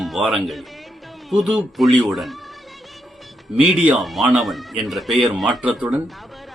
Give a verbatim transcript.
வாரங்கள் புது பொலிவுடன் மீடியா மாணவன் என்ற பெயர் மாற்றத்துடன்